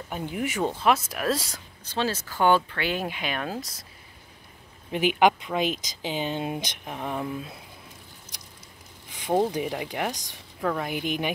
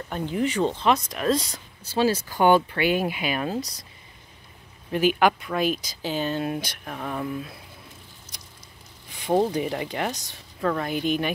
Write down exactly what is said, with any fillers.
unusual hostas. This one is called Praying Hands. Really upright and um, folded, I guess, variety. Nice.